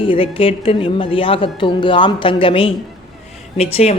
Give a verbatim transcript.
இதை கேட்டு நிம்மதியாக தூங்கு. ஆம் தங்கமே, நிச்சயம்